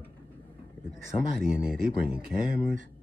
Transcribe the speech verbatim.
Somebody in there, they bringing cameras.